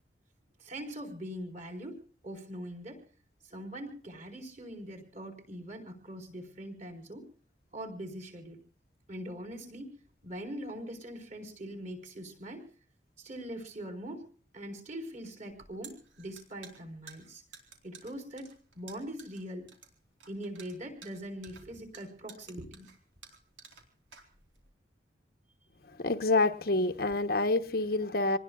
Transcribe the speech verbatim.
Sense of being valued, of knowing that someone carries you in their thought even across different time zone or busy schedule. And honestly, when long distance friends still makes you smile, still lifts your mood, and still feels like home despite the miles, it proves that bond is real in a way that doesn't need physical proximity. Exactly, and I feel that